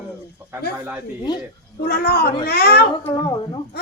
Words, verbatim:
ประกันภัยรายปีกูละล่อนี่แล้วก็ล่อแล้วเนาะ